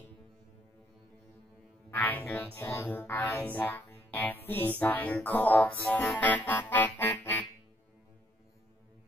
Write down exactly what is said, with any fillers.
I'm gonna kill you, Isaac, and feast on your corpse.